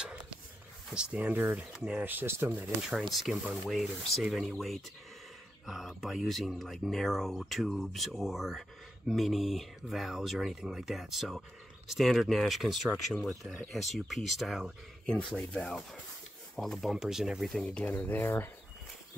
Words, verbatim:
the standard Nash system. They didn't try and skimp on weight or save any weight uh, by using like narrow tubes or mini valves or anything like that. So standard Nash construction with the S U P style inflate valve. All the bumpers and everything again are there.